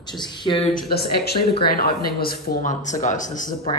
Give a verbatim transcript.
which is huge. This actually, the grand opening was four months ago, so this is a brand